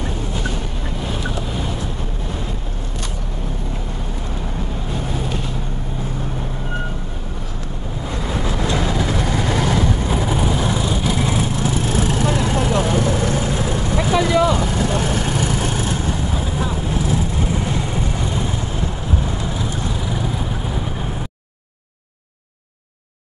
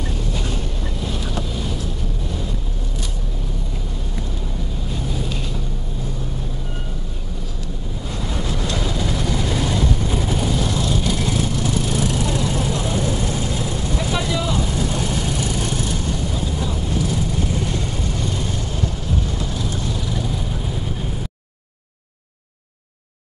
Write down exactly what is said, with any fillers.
(no speech)